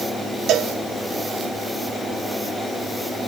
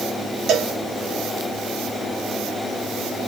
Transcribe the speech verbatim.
(no speech)